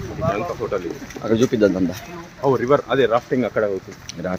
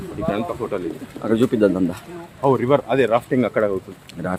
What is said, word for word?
అక్కడ చూపిద్దాం దందా. ఓ రివర్ అదే రాఫ్టింగ్ అక్కడ అవుతుంది.